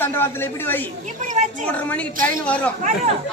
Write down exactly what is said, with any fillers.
தண்டவாளத்துல இப்படி வை, மூன்றரை மணிக்கு ட்ரெயின் வரும்.